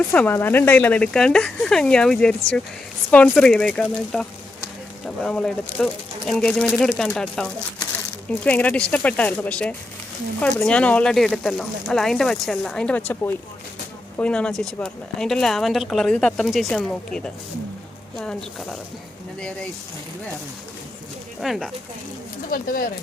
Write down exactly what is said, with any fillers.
സമാധാനം ഉണ്ടായില്ല അതെടുക്കാണ്ട്. ഞാൻ വിചാരിച്ചു സ്പോൺസർ ചെയ്തേക്കാന്ന് കേട്ടോ. അപ്പോൾ നമ്മളെടുത്തു. എൻഗേജ്മെൻറ്റിന് എടുക്കാണ്ട് കേട്ടോ. എനിക്ക് ഭയങ്കരമായിട്ട് ഇഷ്ടപ്പെട്ടായിരുന്നു, പക്ഷേ കുഴപ്പമില്ല, ഞാൻ ഓൾറെഡി എടുത്തല്ലോ. അല്ല അതിൻ്റെ വച്ചല്ല, അതിൻ്റെ വച്ച പോയി പോയി എന്നാണ് ആ ചേച്ചി പറഞ്ഞത്. അതിൻ്റെ ലാവൻഡർ കളർ, ഇത് തത്തം ചേച്ചിയാണ് നോക്കിയത്. ലാവൻഡർ കളർ വേണ്ട,